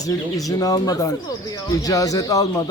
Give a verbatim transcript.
izin almadan, icazet almadan